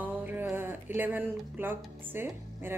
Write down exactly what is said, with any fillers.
और eleven clock से मेरा